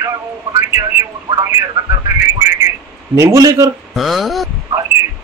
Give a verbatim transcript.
वो पता नहीं क्या है, वो पटांगे हरकत करते नींबू लेके नींबू लेकर। हाँ जी